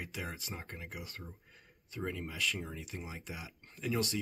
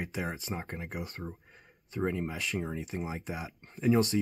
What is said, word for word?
right there. It's not going to go through through any meshing or anything like that. And you'll see